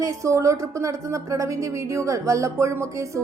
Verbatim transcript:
solo trip നടത്തുന്ന പ്രണവിന്റെ വീഡിയോകൾ വല്ലപ്പോഴുമൊക്കെ